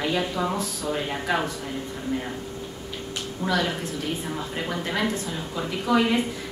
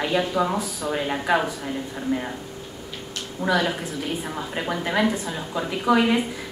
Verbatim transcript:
Ahí actuamos sobre la causa de la enfermedad. Uno de los que se utilizan más frecuentemente son los corticoides,